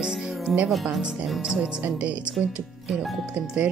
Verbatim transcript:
Never burns them, so it's and it's going to you know cook them very